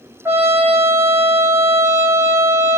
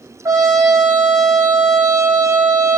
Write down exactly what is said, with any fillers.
(no speech)